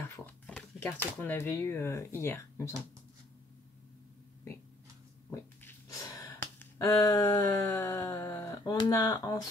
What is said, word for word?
Carrefour. Les cartes qu'on avait eues euh, hier, il me semble. Oui. Oui. Euh, on a ensuite